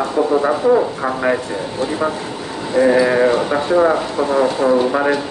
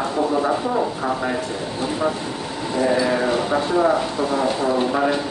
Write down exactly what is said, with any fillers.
ことだと考えております。えー、私はこの生まれ